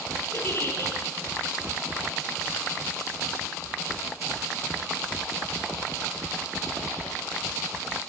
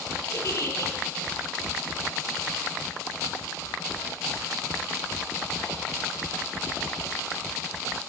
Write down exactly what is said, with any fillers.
(no speech)